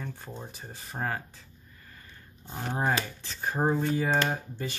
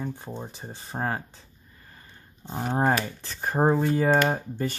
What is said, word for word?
and four to the front. All right, Kirlia, bishop